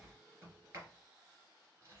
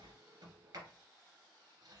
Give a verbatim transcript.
(no speech)